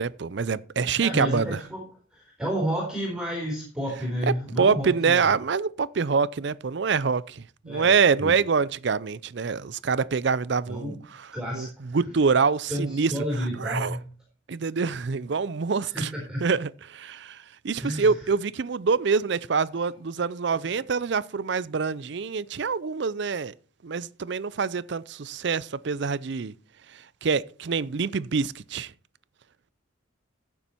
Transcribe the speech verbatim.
É, pô, mas é, é É, chique a mas é banda. tipo. É um rock mais pop, É né? Não pop, né? Ah, rock. mas no pop rock, né, pô? Não é rock. Não É, é, não é igual antigamente, né? Os caras pegavam e é davam um, um um clássico. gutural sinistro. Cançona gritando. Entendeu? Igual um monstro. E, tipo assim, eu, eu vi que mudou mesmo, né? Tipo, as do- dos anos noventa elas já foram mais brandinhas. Tinha algumas, né? Mas também não fazia tanto sucesso, apesar de... Que é que nem Limp Bizkit.